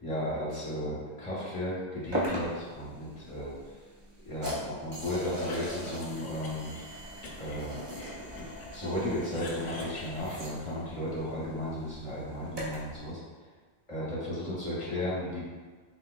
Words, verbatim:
ja, als äh, Kraftwerk gedient hat und äh, ja, obwohl das am zum, äh, zur heutigen Zeit natürlich schon nachvollziehen kann und die Leute auch allgemein so ein bisschen allgemein machen und sowas, äh, dann versucht er zu erklären, wie